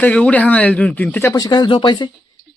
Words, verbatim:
तर उड्या हाणायला दोन तीन त्याच्यापाशी काय झोपायचे.